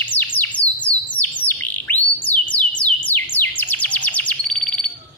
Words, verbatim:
(no speech)